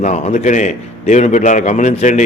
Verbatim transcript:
అందుకనే దేవుని బిడ్డలారా గమనించండి.